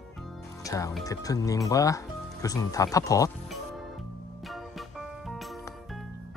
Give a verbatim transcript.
자, 우리 대표님과 교수님 다 팝업.